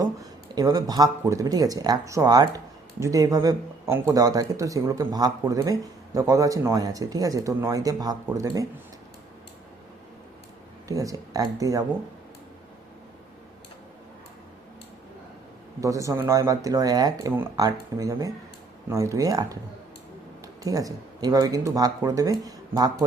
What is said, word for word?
এভাবে ভাগ করে দেবে, ঠিক আছে। একশো আট যদি এইভাবে অঙ্ক দেওয়া থাকে তো সেগুলোকে ভাগ করে দেবে, তো কত আছে নয় আছে, ঠিক আছে। তো নয় দিয়ে ভাগ করে দেবে, ঠিক আছে। এক দিয়ে যাব, দশের সঙ্গে নয় বাদ দিলে হয় এক এবং আট নেমে যাবে, নয় দুয়ে আঠেরো, ঠিক আছে। এইভাবে কিন্তু ভাগ করে দেবে, ভাগ